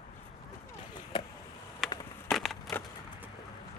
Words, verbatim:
(no speech)